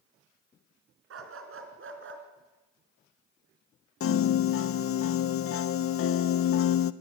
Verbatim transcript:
(no speech)